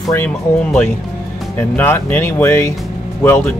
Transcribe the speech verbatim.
frame only and not in any way welded